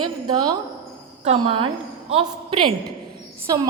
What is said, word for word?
the command of print. So